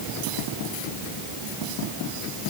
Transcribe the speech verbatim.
(no speech)